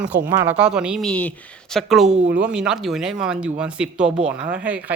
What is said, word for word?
คงมากแล้วก็ตัวนี้มีสกรูหรือว่ามีน็อตอยู่ในมันอยู่มันสิบตัวบวกนะให้ใคร